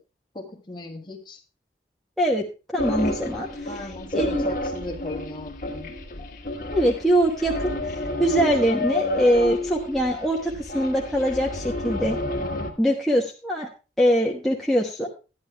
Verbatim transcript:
Okutmayayım hiç. Evet, tamam o zaman. Ben mesela Eee tatsız yaparım yoğurdunu. Evet, yoğurt yapıp üzerlerine e, çok yani orta kısmında kalacak şekilde döküyorsun. Ha, e, döküyorsun.